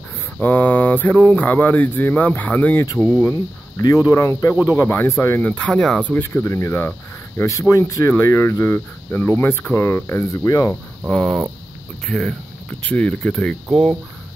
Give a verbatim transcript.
어, 새로운 가발이지만 반응이 좋은 리오도랑 백오도가 많이 쌓여있는 타냐 소개시켜드립니다. 이거 십오 인치 레이어드 로맨스컬 엔즈고요. 어, 이렇게 끝이 이렇게 돼 있고